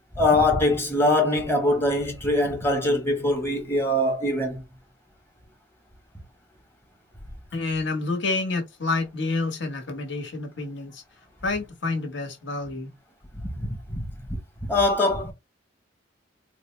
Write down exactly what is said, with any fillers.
uh, artists learning about the history and culture before we uh, even. And I'm looking at flight deals and accommodation opinions, trying to find the best value. Uh, the